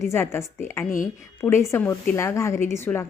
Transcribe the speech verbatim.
जात असते आणि पुढे समोर तिला घागरी दिसू लागते.